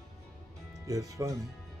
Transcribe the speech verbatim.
It's funny.